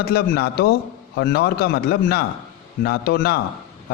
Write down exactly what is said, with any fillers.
मतलब ना तो और नॉर का मतलब ना, ना तो ना।